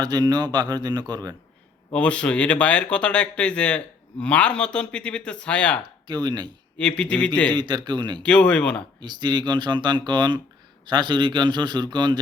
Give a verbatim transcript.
জন্য বাপের জন্য করবেন অবশ্যই। এটা ভাইয়ের কথাটা একটাই যে মার মতন পৃথিবীতে ছায়া কেউই নাই, এই পৃথিবীতে কেউ নেই, কেউ হইব না। স্ত্রী কোন, সন্তান কোন, শাশুড়ি কোন, শ্বশুর কোন,